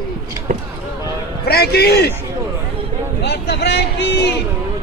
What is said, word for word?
Frankie! Forza Frankie!